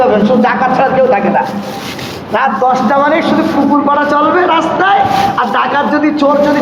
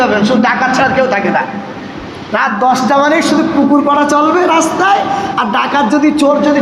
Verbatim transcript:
শুধু ডাকাত ছাড়া কেউ থাকে না। রাত দশটা মানে শুধু কুকুর পাড়া চলবে রাস্তায়, আর ডাকাত যদি চোর যদি